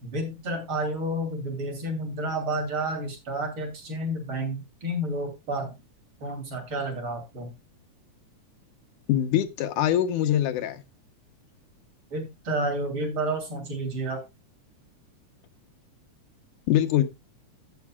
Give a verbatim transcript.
वित्त आयोग, विदेशी मुद्रा बाजार, स्टॉक एक्सचेंज, बैंकिंग, लोकपाल। कौन सा, क्या लग रहा है आपको? वित्त आयोग मुझे लग रहा है। वित्त आयोग, एक बार और सोच लीजिए आप। बिल्कुल।